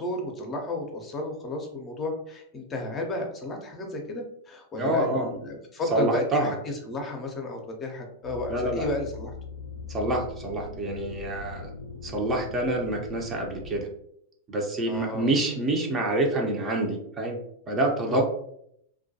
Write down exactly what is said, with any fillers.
وتصلّحه وتوصّله وخلاص والموضوع انتهى، هل بقى صلّحت حاجات زي كده والّا آه، آه، والّا بتفضّل بقى تجيب حد صلّحتها. يصلّحها مثلًا أو تودّيها لحد؟ آه بقى، لا، لا، ش إيه بقى لأ، اللي صلّحته؟ صلّحته، صلّحته، يعني صلّحت أنا المكنسة قبل كده، بس م آه، مش مش معرفة من عندي فاهم، بدأت أدوّر آه،